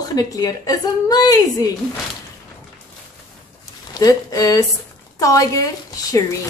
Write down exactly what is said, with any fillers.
volgende kleur is amazing. Dit is Tiger Shireen.